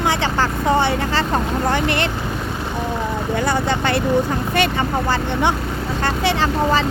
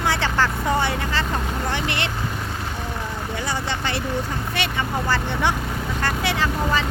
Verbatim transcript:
มาจากปากซอยนะคะสองร้อยเมตร เอ่อ เดี๋ยวเราจะไปดูทางเส้นอัมพวันกันเนาะนะคะเส้นอัมพวัน